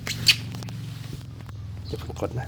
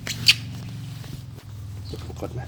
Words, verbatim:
กดนะ